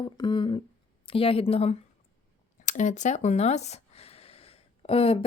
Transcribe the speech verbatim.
ягідного. Це у нас